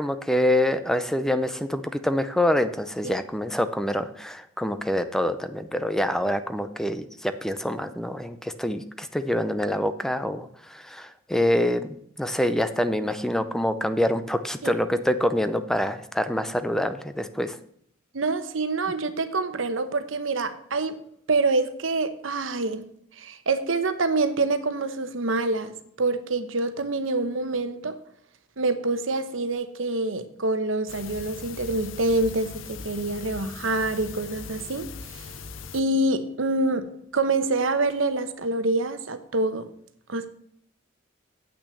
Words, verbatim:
Como que a veces ya me siento un poquito mejor, entonces ya comenzó a comer como que de todo también, pero ya ahora como que ya pienso más, ¿no? En qué estoy, qué estoy llevándome a la boca o eh, no sé, ya hasta me imagino cómo cambiar un poquito lo que estoy comiendo para estar más saludable después. No, sí, no, yo te comprendo porque mira, ay, pero es que, ay, es que eso también tiene como sus malas, porque yo también en un momento me puse así de que con los ayunos intermitentes y que quería rebajar y cosas así. Y mm, comencé a verle las calorías a todo. O